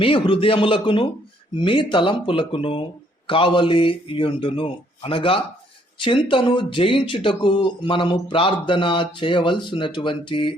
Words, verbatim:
మీ హృదయములకును మీ తలంపులకును కావలి యుండును. అనగా చింతను జయించుటకు మనము ప్రార్థన చేయవలసినటువంటి